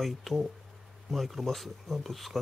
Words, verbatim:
とマイクロバスがぶつか